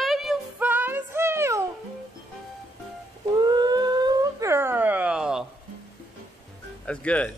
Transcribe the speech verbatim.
Hey, you fine as hell. Ooh, girl. That's good.